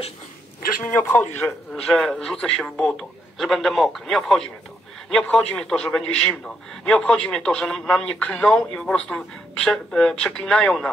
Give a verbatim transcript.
Przecież mnie nie obchodzi, że, że rzucę się w błoto, że będę mokry. Nie obchodzi mnie to. Nie obchodzi mnie to, że będzie zimno. Nie obchodzi mnie to, że na mnie klną i po prostu prze, e, przeklinają nas.